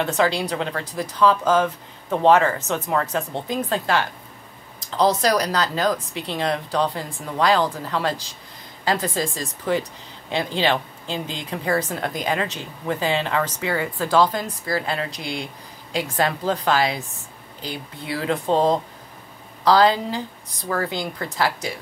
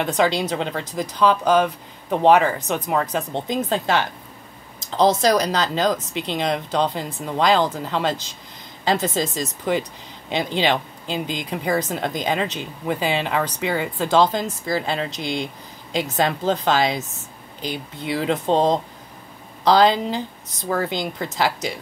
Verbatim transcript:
the sardines or whatever to the top of the water so it's more accessible, things like that. Also in that note, speaking of dolphins in the wild and how much emphasis is put in, you know, in the comparison of the energy within our spirits, the dolphin spirit energy exemplifies a beautiful, unswerving, protective